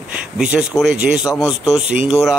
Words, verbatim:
বিশেষ করে যে সমস্ত সিংহরা